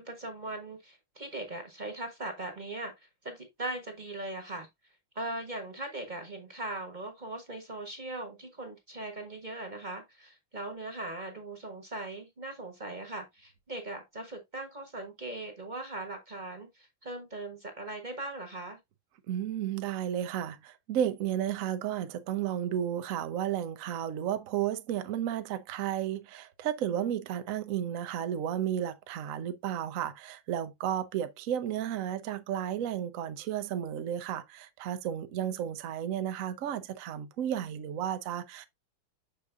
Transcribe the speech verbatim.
ประจำวันที่เด็กอะใช้ทักษะแบบนี้อะจะดิได้จะดีเลยอะค่ะเอ่ออย่างถ้าเด็กอะเห็นข่าวหรือว่าโพสต์ใน โซเชียล ที่คนแชร์กันเยอะๆอะนะคะแล้วเนื้อหาอะดูสงสัยน่าสงสัยอะค่ะเด็กอะจะฝึกตั้งข้อสังเกตหรือว่าหาหลักฐานเพิ่มเติมจากอะไรได้บ้างเหรอคะอืมได้เลยค่ะเด็กเนี่ยนะคะก็อาจจะต้องลองดูค่ะว่าแหล่งข่าวหรือว่าโพสต์เนี่ยมันมาจากใครถ้าเกิดว่ามีการอ้างอิงนะคะหรือว่ามีหลักฐานหรือเปล่าค่ะแล้วก็เปรียบเทียบเนื้อหาจากหลายแหล่งก่อนเชื่อเสมอเลยค่ะถ้าสงยังสงสัยเนี่ยนะคะก็อาจจะถามผู้ใหญ่หรือว่าจะ